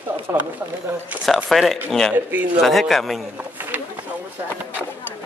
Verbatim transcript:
Sợ phết đấy nhỉ, dán hết cả mình.